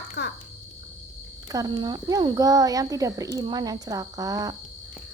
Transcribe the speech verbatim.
Karena ya enggak, yang tidak beriman yang celaka.